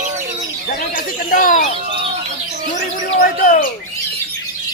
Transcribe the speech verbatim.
Jangan kasih kendor. Curi budi bawah itu.